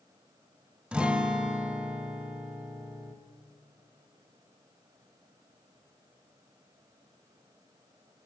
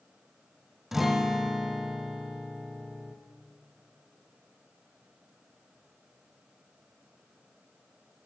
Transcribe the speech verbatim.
(no speech)